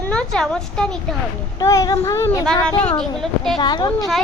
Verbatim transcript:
চামচটা নিতে হবে। তো এরকম ভাবে মেশাতে হবে। এগুলোতে